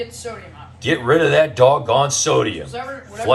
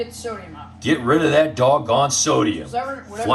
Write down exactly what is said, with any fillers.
It's sodium out. Get rid of that doggone sodium. Whatever, whatever